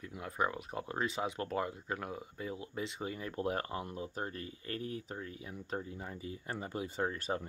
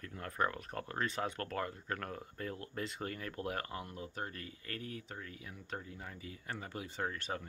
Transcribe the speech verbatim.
even though I forgot what it's called, but resizable bar. They're going to basically enable that on the thirty eighty, thirty, and thirty ninety, and I believe thirty seventy.